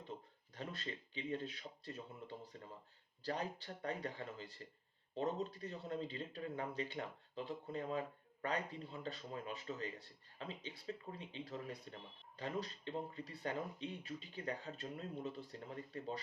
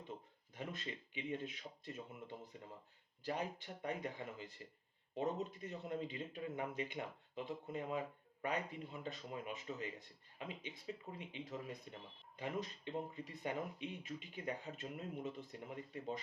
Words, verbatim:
তো ধানুষের কেরিয়ারের সবচেয়ে জঘন্যতম সিনেমা। যা ইচ্ছা তাই দেখানো হয়েছে। পরবর্তীতে যখন আমি ডিরেক্টরের নাম দেখলাম ততক্ষণে আমার প্রায় তিন ঘন্টা সময় নষ্ট হয়ে গেছে। আমি এক্সপেক্ট করিনি এই ধরনের সিনেমা। ধানুষ এবং কৃতি শ্যানন এই জুটিকে দেখার জন্যই মূলত সিনেমা দেখতে বসা।